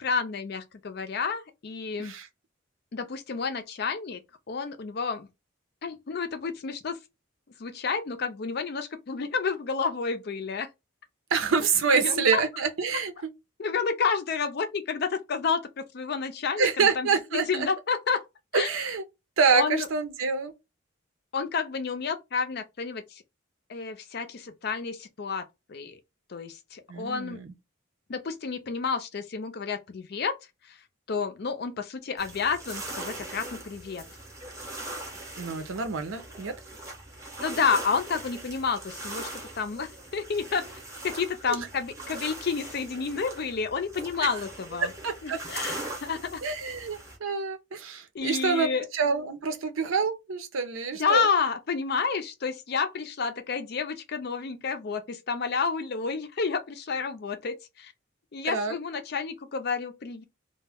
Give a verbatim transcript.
странное, мягко говоря. И, допустим, мой начальник, он у него, ну, это будет смешно с звучать, но как бы у него немножко проблемы с головой были. В смысле? Наверно, каждый работник когда-то сказал это про своего начальника, но там действительно Так, а он что он делал? он как бы не умел правильно оценивать, э, всякие социальные ситуации. То есть он, М. допустим, не понимал, что если ему говорят "привет", то, ну, он, по сути, обязан сказать обратно "привет". Ну, это нормально, нет? Ну да, а он как бы не понимал, то есть у него что-то там какие-то там кабе кабельки не соединены были, он не понимал этого. И что он И отвечал? Он просто убегал, что ли, или что? Да, понимаешь? То есть я пришла, такая девочка новенькая в офис, там аля улё, я я пришла работать. И я Так. своему начальнику говорю: "При